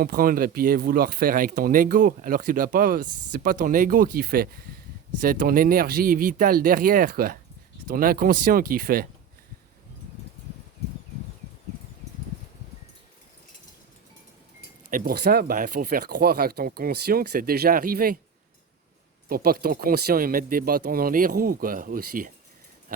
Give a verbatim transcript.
comprendre et puis vouloir faire avec ton ego, alors que tu dois pas, c'est pas ton ego qui fait, c'est ton énergie vitale derrière, quoi. C'est ton inconscient qui fait. Et pour ça, bah, il faut faire croire à ton conscient que c'est déjà arrivé. Pour pas que ton conscient il mette des bâtons dans les roues, quoi, aussi.